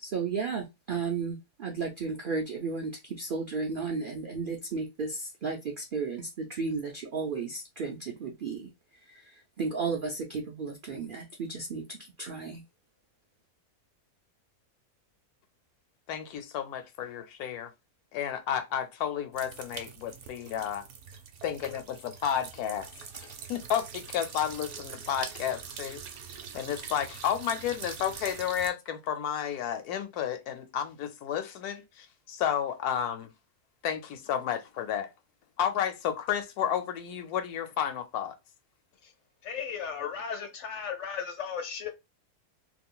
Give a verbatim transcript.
So yeah, um, I'd like to encourage everyone to keep soldiering on, and, and let's make this life experience the dream that you always dreamt it would be. I think all of us are capable of doing that. We just need to keep trying. Thank you so much for your share. And I, I totally resonate with the uh, thinking it was a podcast. You know, because I listen to podcasts too. And it's like, oh my goodness, okay, they were asking for my uh, input and I'm just listening. So um, thank you so much for that. All right, so Chris, we're over to you. What are your final thoughts? Hey, uh, rising tide rises all ships.